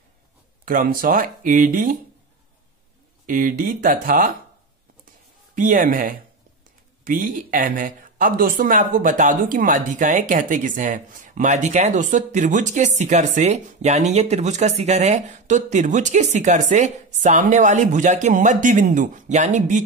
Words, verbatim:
क्रमशः AD AD तथा PM है पीएम है। अब दोस्तों मैं आपको बता दूं कि माध्यिकाएं कहते किसे हैं। माध्यिकाएं दोस्तों त्रिभुज के शिखर से, यानी ये त्रिभुज का शिखर है, तो त्रिभुज के शिखर से सामने वाली भुजा के मध्य बिंदु यानी बीच